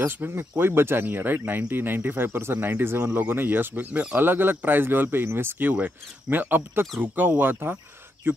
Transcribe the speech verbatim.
Yes bank में कोई बचा नहीं है, right. Ninety ninety five percent ninety seven लोगों ने यस बैंक में अलग अलग प्राइस लेवल पे इन्वेस्ट किए हुए। मैं अब तक रुका हुआ था क्योंकि